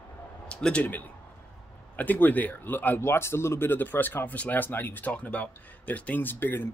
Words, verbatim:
Legitimately. I think we're there. I watched a little bit of the press conference last night. He was talking about there's things bigger than